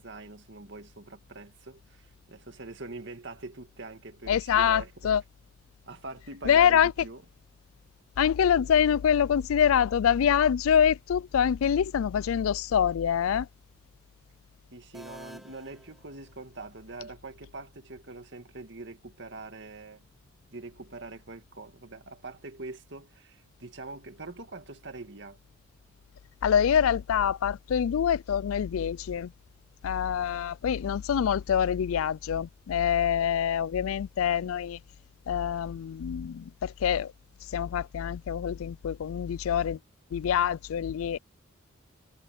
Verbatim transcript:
zaino se non vuoi il sovrapprezzo. Adesso se le sono inventate tutte anche per esatto a farti pagare vero di anche più. Anche lo zaino quello considerato da viaggio e tutto, anche lì stanno facendo storie, eh? Sì, sì, no, non è più così scontato, da, da qualche parte cercano sempre di recuperare, di recuperare qualcosa. Vabbè, a parte questo, diciamo che... Però tu quanto starei via? Allora, io in realtà parto il due e torno il dieci. Eh, poi non sono molte ore di viaggio. Eh, ovviamente noi, ehm, perché ci siamo fatti anche volte in cui con undici ore di viaggio e lì